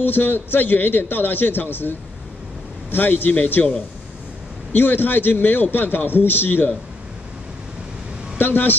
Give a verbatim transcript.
救护车再远一点到达现场时，他已经没救了，因为他已经没有办法呼吸了。当他